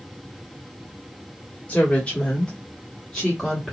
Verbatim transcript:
So Richmond, cheek on